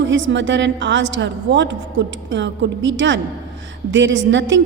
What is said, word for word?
his mother and asked her what could uh, could be done. There is nothing